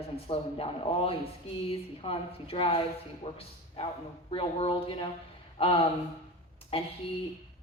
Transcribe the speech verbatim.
doesn't slow him down at all. He skis, he hunts, he drives, he works out in the real world, you know. Um, and he